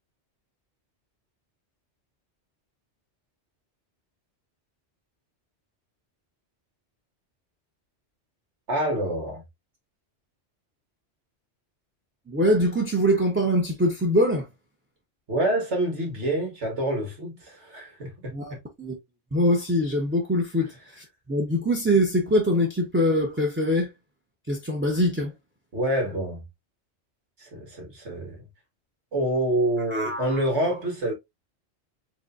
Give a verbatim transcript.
Alors, Ouais, du coup, tu voulais qu'on parle un petit peu de football? ouais, ça me dit bien, j'adore le foot. Ah, euh, moi aussi, j'aime beaucoup le foot. Bon, du coup, c'est c'est quoi ton équipe euh, préférée? Question basique, hein. Ouais, bon, c'est- c'est- c'est- Au- en Europe, c'est